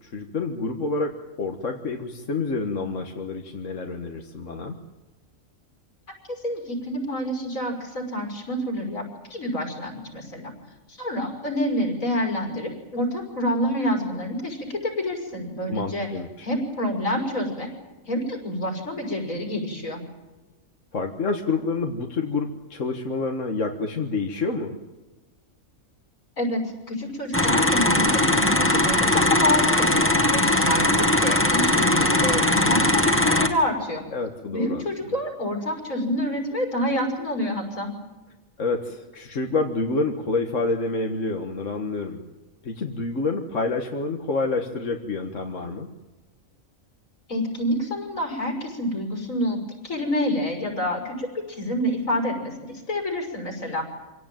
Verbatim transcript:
Çocukların grup olarak ortak bir ekosistem üzerinde anlaşmaları için neler önerirsin bana? Herkesin fikrini paylaşacağı kısa tartışma turları yapmak gibi başlangıç mesela. Sonra önerileri değerlendirip ortak kurallar yazmalarını teşvik edebilirsin. Böylece Mantıklıymış. hem problem çözme hem de uzlaşma becerileri gelişiyor. Farklı yaş gruplarında bu tür grup çalışmalarına yaklaşım değişiyor mu? Evet, küçük çocuklar genellikle düşüncelerini daha bağlı yapıyor. Erginlikte işbirliği ve uzlaşma becerileri artıyor. Evet, bu Büyük doğru. çocuklar ortak çözümler üretmeye daha yatkın oluyor hatta. Evet, küçük çocuklar duygularını kolay ifade edemeyebiliyor, onları anlıyorum. Peki duygularını paylaşmalarını kolaylaştıracak bir yöntem var mı? Etkinlik sonunda herkesin duygusunu bir kelimeyle ya da küçük bir çizimle ifade etmesini isteyebilirsin mesela.